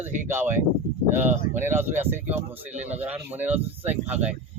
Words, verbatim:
हे गाव आहे, मणेराजुरी असेल किंवा भोसरी नगर हा मणेराजुरीचा एक भाग आहे।